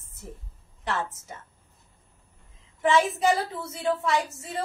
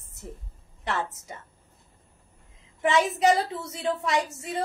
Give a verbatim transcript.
আসছে কাজটা। প্রাইস গেল টু জিরো ফাইভ জিরো।